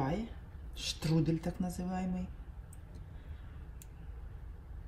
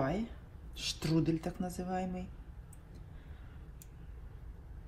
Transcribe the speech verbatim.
Штрудель так называемый.